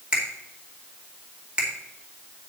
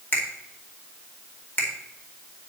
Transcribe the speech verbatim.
(no speech)